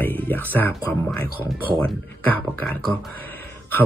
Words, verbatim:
อยากทราบความหมายของพรเก้าประการก็เข้า